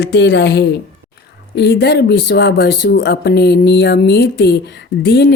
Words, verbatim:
चलते रहे। इधर बिश्वा बसु अपने नियमित दिन